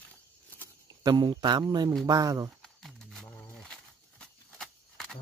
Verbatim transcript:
Tầm mùng tám nay mùng ba rồi.